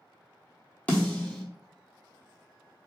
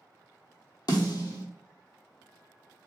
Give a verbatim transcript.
(no speech)